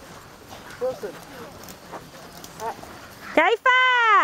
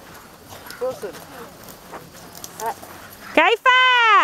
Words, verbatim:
كيف؟